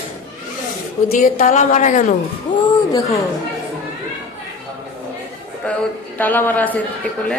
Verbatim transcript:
ওদিকে তালা মারা কেন? ও দেখো তালা মারা আছে একটি কোলে।